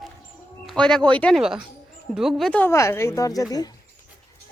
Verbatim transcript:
ওই দেখো ওইটা নেবা, ঢুকবে তো আবার এই দরজা দিয়ে।